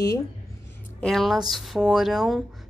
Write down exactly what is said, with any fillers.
E elas foram